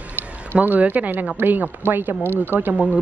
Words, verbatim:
Mọi người ơi, cái này là Ngọc đi, Ngọc quay cho mọi người coi cho mọi người